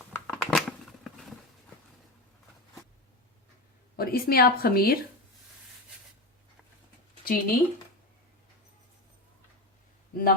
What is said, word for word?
और इसमें आप खमीर, चीनी,